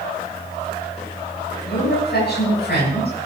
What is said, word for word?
Your affectionate friend,